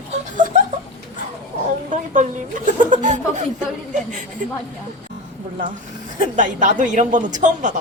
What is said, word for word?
엉덩이 떨림. 엉덩이 떨린다는 뭔 말이야? 몰라. 나 나도 이런 번호 처음 받아.